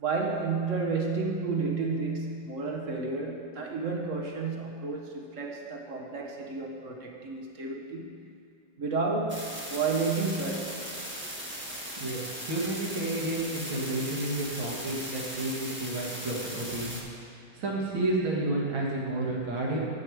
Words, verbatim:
While interesting to little risks, moral failure, the even cautious approach reflects the complexity of protecting stability without violating trust. Yes, humanitarian stability is a topic that really divides philosophy. Some sees the U N as a moral guardian,